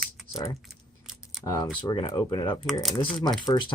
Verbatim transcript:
Sorry. Um, so we're going to open it up here. And this is my first time